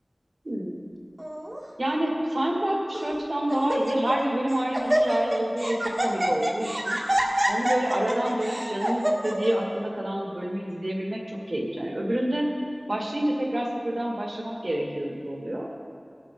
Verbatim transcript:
Yani Seinfeld şu açıdan daha iyi. Her bir bölüm ayrı bir hikâye olduğu ve çok komik olduğu için onu böyle aradan dönüp canımın istediği, aklımda kalan bölümü izleyebilmek çok keyifli. Yani öbüründe başlayınca tekrar sıfırdan başlamak gerekiyor gibi oluyor.